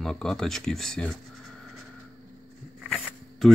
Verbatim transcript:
накаточки все.